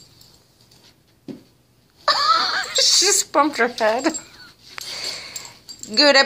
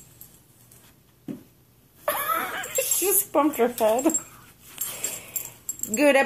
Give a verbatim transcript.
She just bumped her head. Good.